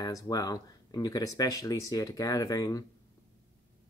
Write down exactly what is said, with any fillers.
as well. And you could especially see it gathering